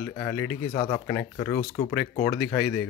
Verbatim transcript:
Lady के साथ आप कनेक्ट कर रहे हो उसके ऊपर एक कोड दिखाई देगा।